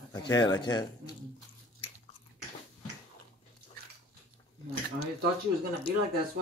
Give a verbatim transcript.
I can't, I can't. I thought she was going to be like that. That's why